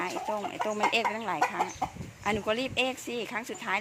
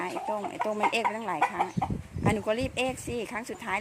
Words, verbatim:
ไอ้โต้งไอ้โต้งมันเอ็กไปตั้งหลายครั้งอ่ะหนูก็รีบเอ็กสิครั้งสุดท้าย